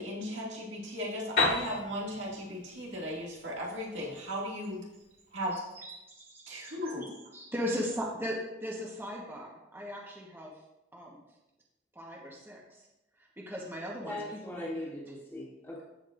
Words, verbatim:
in ChatGPT, I guess I have one ChatGPT that I use for everything. How do you have two? There's a si- there, there's a sidebar. I actually have um five or six because my other ones That's people what I needed to see. Okay.